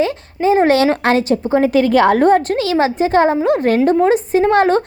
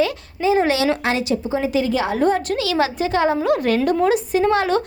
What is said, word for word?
నేను లేను అని చెప్పుకొని తిరిగి అల్లు అర్జున్ ఈ మధ్యకాలంలో రెండు మూడు సినిమాలు